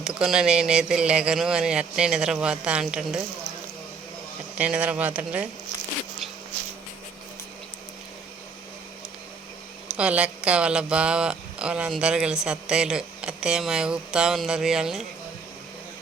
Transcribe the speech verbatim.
ఎత్తుకున్న నేనైతే లేగను అని అట్నే నిద్రపోతా అంటుండు. అట్నే నిద్రపోతుండు. వాళ్ళ అక్క, వాళ్ళ బావ, వాళ్ళందరూ కలిసి అత్తయ్యలు అత్తయ్య మా ఊపుతా ఉన్నారు. వాళ్ళని